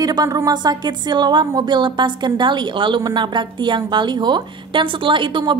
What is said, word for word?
Di depan rumah sakit Siloam, mobil lepas kendali lalu menabrak tiang baliho dan setelah itu mobil